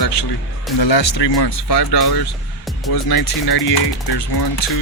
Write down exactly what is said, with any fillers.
Actually, in the last three months, five dollars was nineteen ninety-eight. There's one, two,